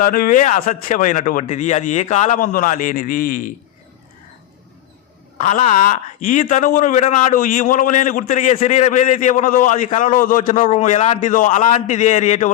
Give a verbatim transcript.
తనువే అసత్యమైనటువంటిది, అది ఏ కాలమందున లేనిది. అలా ఈ తనువును విడనాడు ఈ మూలము లేని గుర్తిరిగే శరీరం ఏదైతే ఉన్నదో అది కలలో దోచిన ఎలాంటిదో అలాంటిదే అనేటువంటి